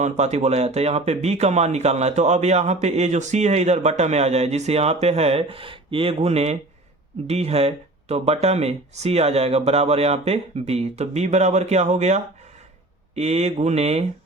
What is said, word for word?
अनुपाती बोला जाता है। यहाँ पे बी का मान निकालना है, तो अब यहाँ पे ये जो सी है इधर बटा में आ जाए, जिससे यहाँ पे है ए गुने डी है तो बटा में सी आ जाएगा बराबर यहाँ पे बी। तो बी बराबर क्या हो गया, ए गुने